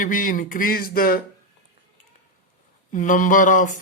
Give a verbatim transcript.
we increase the number of